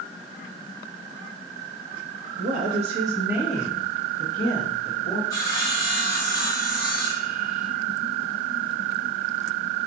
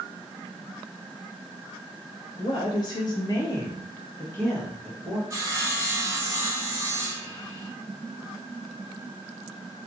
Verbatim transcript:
What is his name? Again, the board.